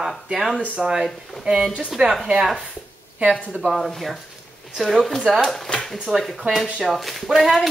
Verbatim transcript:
down the side and just about half, half to the bottom here. So it opens up into like a clamshell. What I have in